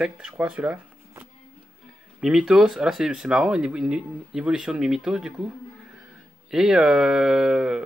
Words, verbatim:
insecte, je crois, celui-là. Mimitos, alors c'est marrant, une, une, une évolution de Mimitos, du coup. Et... Euh,